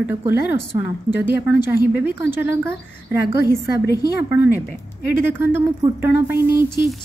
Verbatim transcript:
छोट कोला रसुण जदि आप चाहिए भी कंचा लंका राग हिसाब रे ही आप ने। ये देखो मु फुटण नहीं